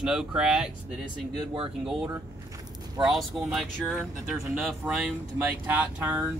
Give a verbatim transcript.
no cracks, that it's in good working order. We're also going to make sure that there's enough room to make tight turns